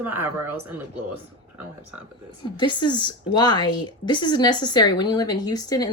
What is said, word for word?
my eyebrows and lip gloss. I don't have time for this. This is why this is necessary when you live in Houston and